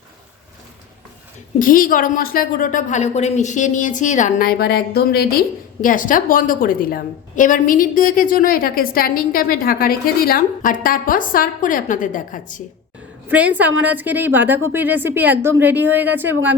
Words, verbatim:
ঘি গরম মশলা গুঁড়োটা ভালো করে মিশিয়ে নিয়েছি। রান্না এবার একদম রেডি। গ্যাসটা বন্ধ করে দিলাম। এবার মিনিট দুয়েকের জন্য এটাকে স্ট্যান্ডিং টাইমে ঢাকা রেখে দিলাম আর তারপর সার্ভ করে আপনাদের দেখাচ্ছি। ফ্রেন্ডস, আমার আজকের এই বাঁধাকপির রেসিপি একদম রেডি হয়ে গেছে এবং